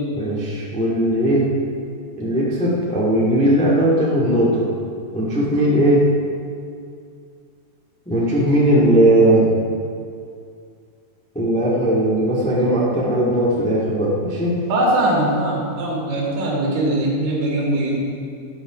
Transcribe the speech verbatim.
ماشي، واللي ايه اللي يكسب او يجيب اللعبة وتاخد نقطة، ونشوف مين ايه ونشوف مين اللي, اللي, اللي مثلا يجمع اكتر عدد نقط في الاخر بقى. ماشي. اه فاهمك فاهمك فاهمك، لعبتها قبل كده دي، نبقى جنب جنب.